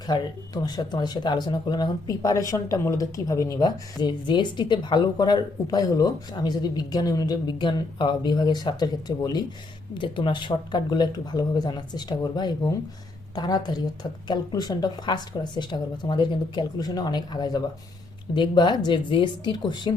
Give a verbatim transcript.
তোমার সাথে তোমাদের সাথে আলোচনা করলাম। এখন প্রিপারেশনটা মূলত কিভাবে নিবা, যে জিএসটিতে ভালো করার উপায় হলো, আমি যদি বিজ্ঞান ইউনিটে বিজ্ঞান বিভাগের ছাত্রের ক্ষেত্রে বলি যে তোমরা শর্টকাটগুলো একটু ভালোভাবে জানার চেষ্টা করবা এবং তাড়াতাড়ি অর্থাৎ ক্যালকুলেশনটা ফাস্ট করার চেষ্টা করবা। তোমাদের কিন্তু ক্যালকুলেশনে অনেক আগায় যাবা। দেখবা যে জিএসটির কোশ্চেন